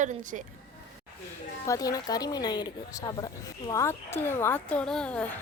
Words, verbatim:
இருந்துச்சு. பார்த்தீங்கன்னா கறி மீன் இருக்குது சாப்பிட. வாத்து வாத்தோட